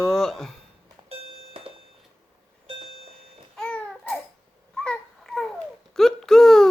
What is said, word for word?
Good, good.